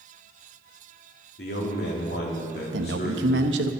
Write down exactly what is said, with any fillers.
The old man whined that the nobody can manage it